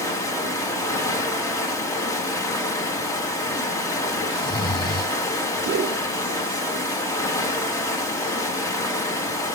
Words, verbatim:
(no speech)